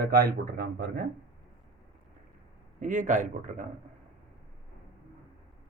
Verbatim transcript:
Coil போட்டிருக்காங்க பாருங்கள், இங்கேயும் காயில் போட்டிருக்காங்க.